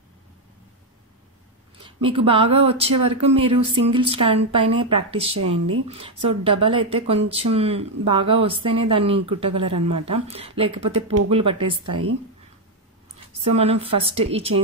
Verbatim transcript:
మీకు బాగా వచ్చే వరకు మీరు సింగిల్ స్టాండ్ పైనే ప్రాక్టీస్ చేయండి. సో డబల్ అయితే కొంచెం బాగా వస్తేనే దాన్ని కుట్టగలరు అనమాట, లేకపోతే పోగులు పట్టేస్తాయి. సో మనం ఫస్ట్ ఈ చైన్